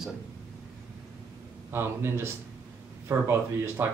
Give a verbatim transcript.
So, um, then just for both of you, just talk